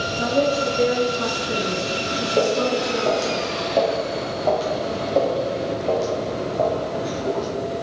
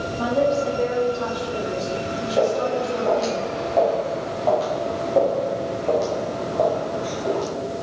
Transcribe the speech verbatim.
Mamy sobie pastylki.